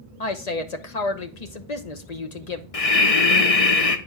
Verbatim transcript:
I say it's a cowardly piece of business for you to give